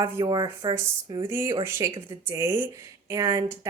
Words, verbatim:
have your first smoothie or shake of the day, and